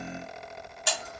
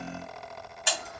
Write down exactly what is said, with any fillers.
(no speech)